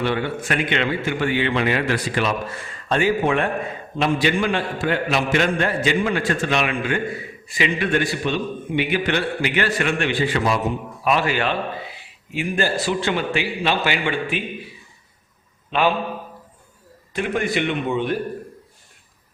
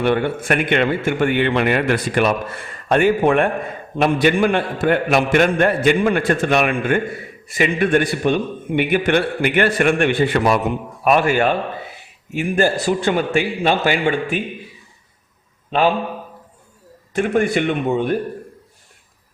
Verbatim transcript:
அவர்கள் சனிக்கிழமை திருப்பதி ஏழுமலையானை தரிசிக்கலாம். அதே போல் நம் ஜென்ம நாம் பிறந்த ஜென்ம நட்சத்திர நாளன்று சென்று தரிசிப்பதும் மிக பிற மிக சிறந்த விசேஷமாகும். ஆகையால் இந்த சூட்சமத்தை நாம் பயன்படுத்தி நாம் திருப்பதி செல்லும் பொழுது